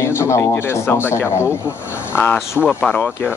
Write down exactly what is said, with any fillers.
em direção daqui a pouco à sua paróquia